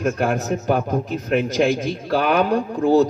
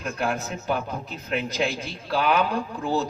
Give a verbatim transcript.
प्रकार से पापों की फ्रेंचाइजी काम, क्रोध,